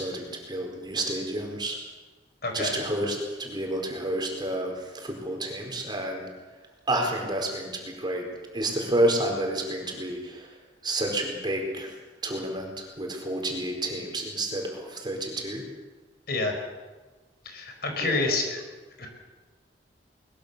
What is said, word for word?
starting to build new stadiums okay. just to host, to be able to host uh, football teams, and I think that's going to be great. It's the first time that it's going to be such a big tournament with forty-eight teams instead of thirty-two. Yeah. I'm curious,